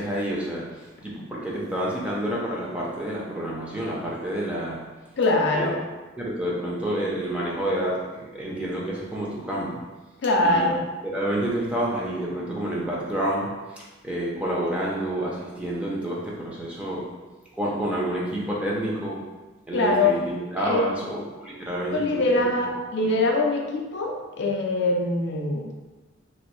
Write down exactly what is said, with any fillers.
ahí, o sea, y porque te estaba citando era para la parte de la programación, la parte de la, de la, Claro, cierto, de pronto el, el manejo de datos, entiendo que ese es como tu campo. Y claro. realmente tú estabas ahí, de pronto como en el background, eh, colaborando, asistiendo en todo este proceso con, con algún equipo técnico en el que Claro, liderabas eh, o yo literalmente tú. lideraba, lideraba un equipo, eh,